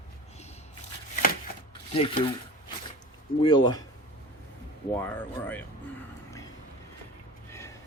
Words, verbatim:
take your wheel of wire, where I am.